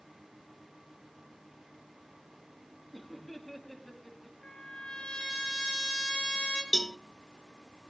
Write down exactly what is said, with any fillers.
(no speech)